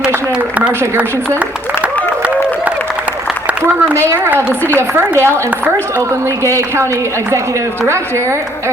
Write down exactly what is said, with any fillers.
Commissioner Marsha Gershenson, former mayor of the city of Ferndale and first openly gay county executive director